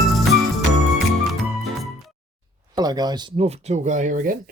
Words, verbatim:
Hello guys, Norfolk Tool Guy here again.